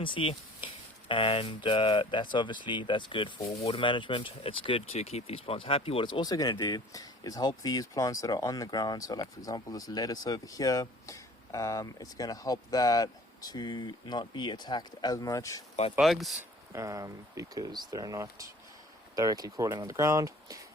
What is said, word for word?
and uh, that's obviously that's good for water management. It's good to keep these plants happy. What it's also going to do is help these plants that are on the ground. So like for example this lettuce over here, um, it's going to help that to not be attacked as much by bugs um, because they're not directly crawling on the ground.